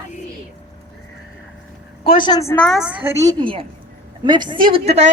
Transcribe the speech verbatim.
Кожен з нас рідні. Ми всі в двері